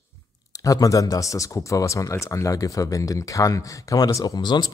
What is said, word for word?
hat man dann das, das Kupfer, was man als Anlage verwenden kann. Kann man das auch umsonst